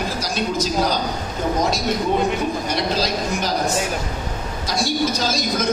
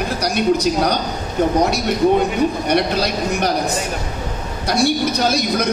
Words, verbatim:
தண்ணி குடிச்சிங்கன்னா your body will go into electrolyte imbalance. தண்ணி குடிச்சாலே இவ்வளவு